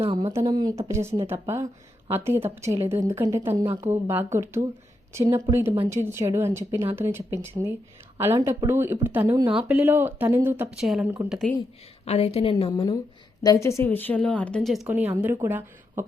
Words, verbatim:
అమ్మతనం తప్పు చేసిందే తప్ప అత్తయ్య తప్పు చేయలేదు. ఎందుకంటే తను నాకు బాగా గుర్తు, చిన్నప్పుడు ఇది మంచిది చెడు అని చెప్పి నాతోనే చెప్పించింది. అలాంటప్పుడు ఇప్పుడు తను నా పెళ్ళిలో తనెందుకు తప్పు చేయాలనుకుంటుంది? అదైతే నేను నమ్మను. దయచేసి ఈ విషయంలో అర్థం చేసుకొని అందరూ కూడా